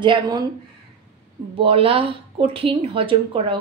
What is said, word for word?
যেমন বলা কঠিন, হজম করাও